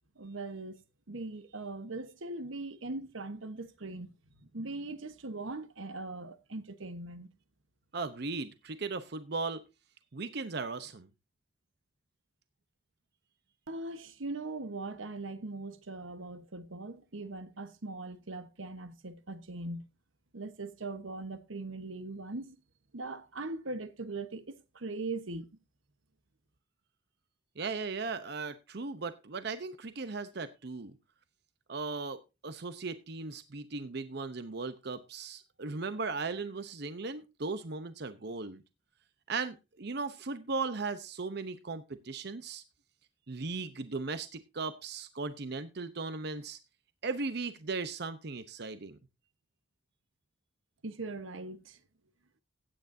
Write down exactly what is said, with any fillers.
will be uh, will still be in front of the screen. We just want uh, entertainment. Agreed. Cricket or football, weekends are awesome. Uh, you know what I like most uh, about football? Even a small club can upset a giant. Leicester won the Premier League once. The unpredictability is crazy. Yeah, yeah, yeah. Uh, true, but but I think cricket has that too. Uh, associate teams beating big ones in World Cups. Remember Ireland versus England? Those moments are gold. And you know, football has so many competitions: league, domestic cups, continental tournaments. Every week there is something exciting. You're right.